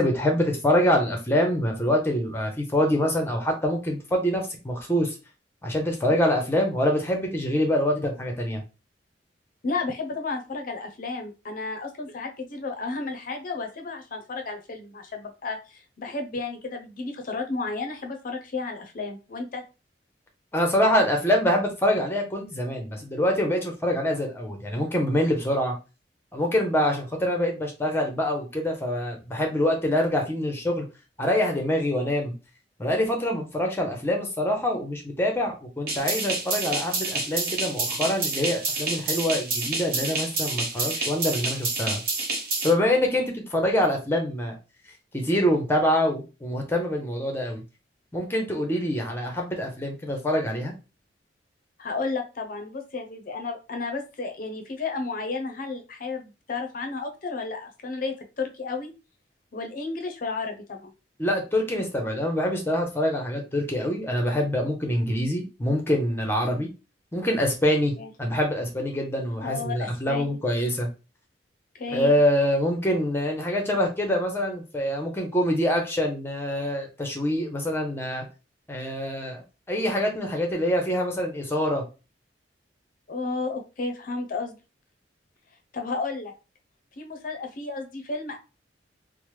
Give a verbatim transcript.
بتحب تتفرجي على الافلام في الوقت اللي بيبقى فيه فاضي مثلا، او حتى ممكن تفضي نفسك مخصوص عشان تتفرجي على افلام، ولا بتحبي تشغلي بقى الوقت ده بحاجة تانية؟ لأ، باحب طبعًا أتفرّج على أفلام، أنا أصلًا ساعات كتير بابقى هاعمل حاجة واسيبها عشان أتفرّج على فيلم، عشان بابقى باحب يعني كده بتيجي لي فترات معيّنة أحب أتفرّج فيها على الأفلام، وأنت؟ انا صراحة الافلام بحب اتفرج عليها كنت زمان، بس دلوقتي ما بقتش بتفرج عليها زي الاول، يعني ممكن بمل بسرعة، أو ممكن بقى عشان خاطر انا بقيت بشتغل بقى وكده، فبحب الوقت اللي ارجع فيه من الشغل اريح دماغي وانام. بقالي فترة ما بتفرجش على الافلام الصراحة ومش متابع، وكنت عايز اتفرج على حبة افلام كده مؤخرا، اللي هي الافلام الحلوة الجديدة اللي انا مثلا ما اتفرجتش واندم ان انا شفتها. فبما انك انت بتتفرجي على افلام كتير ومتابعة ومهتمة بالموضوع ده قوي، ممكن تقولي لي على حبة افلام كده اتفرج عليها؟ هاقول لك طبعًا، بُص يا سيدي أنا أنا بس يعني في فئة معيّنة هل حابب تعرف عنها أكتر والّا لأ؟ أصل أنا ليّا في التركي أوي والEnglish والعربي طبعًا. لا، التركي نستبعد، انا ما بحبش صراحه اتفرج على حاجات تركي قوي. انا بحب ممكن انجليزي، ممكن العربي، ممكن اسباني. أوكي. انا بحب الاسباني جدا وحاسس آه، ان افلامهم الأسباني، كويسه. أوكي. آه ممكن يعني حاجات شبه كده مثلا، في ممكن كوميدي اكشن آه تشويق مثلا آه آه اي حاجات من الحاجات اللي هي فيها مثلا اثاره. آه، أوكي فهمت قصدك. طب هاقول لك، في مسل في قصدي فيلم